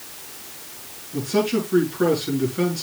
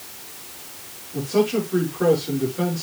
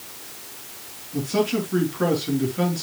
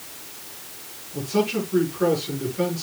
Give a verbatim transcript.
With such a free press and defense